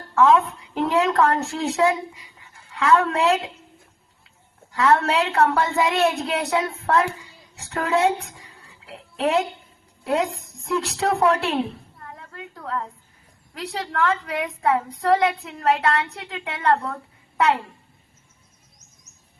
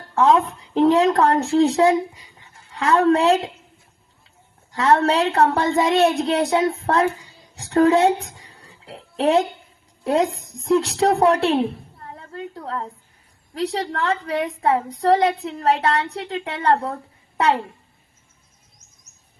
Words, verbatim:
of Indian Constitution have made have made compulsory education for students aged six to fourteen. Available to us. We should not waste time. So let's invite Anshi to tell about time.